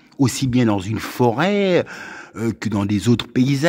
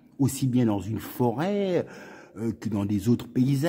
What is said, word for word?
aussi bien dans une forêt euh, que dans des autres paysages.